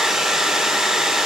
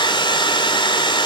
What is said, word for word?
(no speech)